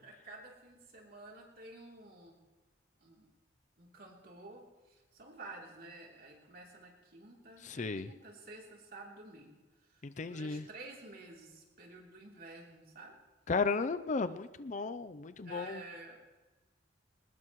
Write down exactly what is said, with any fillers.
Cada fim de semana tem um, um, um cantor, são vários, né? Aí começa na quinta, Sei. quinta, sexta, sábado, domingo. Entendi. Três meses, período do inverno, sabe? Caramba, muito bom, muito bom. É,